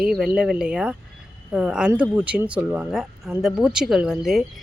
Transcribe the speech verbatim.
வெள்ளை வெள்ளையாக அந்து பூச்சின்னு சொல்லுவாங்க. அந்த பூச்சிகள் வந்து